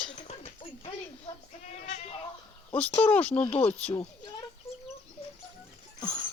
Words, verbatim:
Осторожно, доцю.